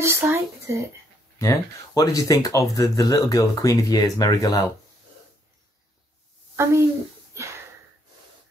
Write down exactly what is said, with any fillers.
I just liked it. Yeah? What did you think of the, the little girl, the Queen of Years, Mary Gallel? I mean,